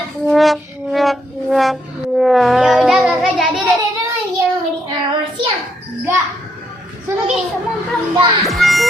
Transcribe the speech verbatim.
Ya udah kakak jadi deh. Yang diawasi ya? Enggak. Suruh gini sama enggak.